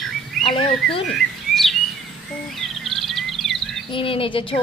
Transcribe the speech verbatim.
เอาเร็วขึ้นนี่นี่จะโชว์